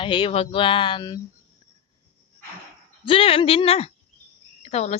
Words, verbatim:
हे भगवान जुने भए पनि दिन्न यता होला